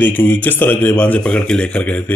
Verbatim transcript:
क्योंकि किस तरह गिरेबान से पकड़ के लेकर गए थे।